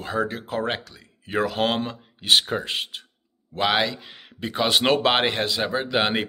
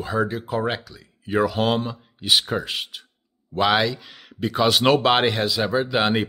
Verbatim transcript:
heard you correctly. Your home is cursed. Why? Because nobody has ever done a